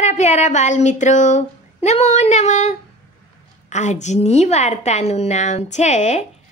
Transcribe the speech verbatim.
મારા પ્યારા બાલ મિત્રો, નમો નમઃ। આજની વાર્તાનું નામ છે